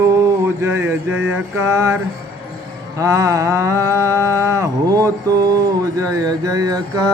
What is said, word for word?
जय जयकार हा होतो जय जयकार।